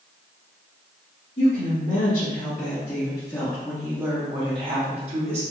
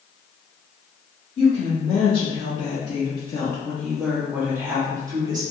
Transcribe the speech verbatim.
You can imagine how bad David felt when he learned what had happened through his